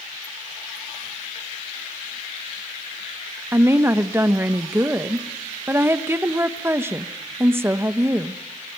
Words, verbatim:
I may not have done her any good, but I have given her a pleasure, and so have you.